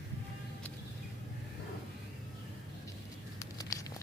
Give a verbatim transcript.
(no speech)